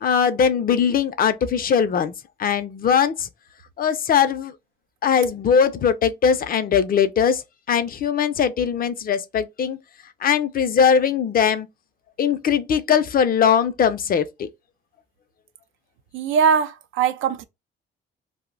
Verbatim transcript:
uh, than building artificial ones. And once uh, serve as both protectors and regulators, and human settlements respecting and preserving them in critical for long term safety. Yeah, I completely